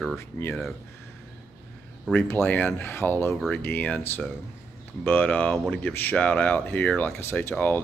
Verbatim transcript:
or, you know, replan all over again. So, but uh, I want to give a shout out here, like I say, to all